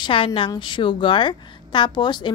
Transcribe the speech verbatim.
siya ng sugar. Tapos,